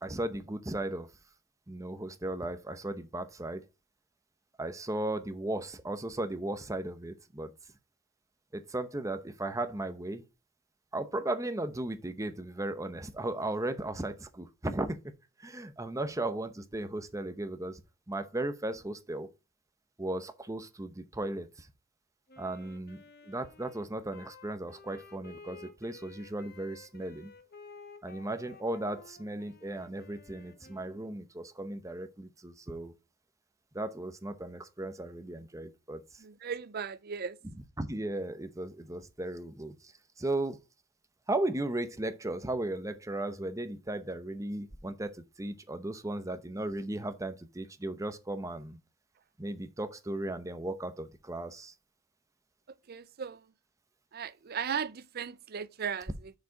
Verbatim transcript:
I saw the good side of you know hostel life. I saw the bad side. I saw the worst. I also saw the worst side of it. But it's something that if I had my way, I'll probably not do it again. To be very honest, I'll, I'll rent outside school. I'm not sure I want to stay in hostel again because my very first hostel was close to the toilet, and that that was not an experience that was quite funny because the place was usually very smelling. And imagine all that smelling air and everything. It's my room. It was coming directly to, so that was not an experience I really enjoyed. But Very bad, yes. yeah, it was it was terrible. So how would you rate lectures? How were your lecturers? Were they the type that really wanted to teach, or those ones that did not really have time to teach? They'll just come and maybe talk story and then walk out of the class. Okay, so I I had different lecturers with